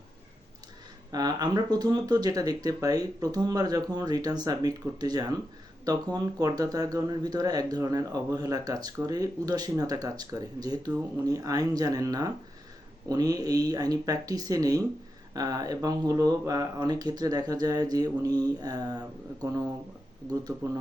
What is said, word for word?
আমরা প্রথমত যেটা দেখতে পাই, প্রথমবার যখন রিটার্ন সাবমিট করতে যান তখন করদাতাগণের ভিতরে এক ধরনের অবহেলা কাজ করে, উদাসীনতা কাজ করে। যেহেতু উনি আইন জানেন না, উনি এই আইনি প্র্যাকটিসে নেই, এবং হলো অনেক ক্ষেত্রে দেখা যায় যে উনি কোনো গুরুত্বপূর্ণ